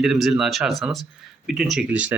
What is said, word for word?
bildirim zilini açarsanız bütün çekilişler